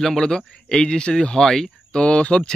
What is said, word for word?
বলো তো এই জিনিসটা যদি হয় তো সব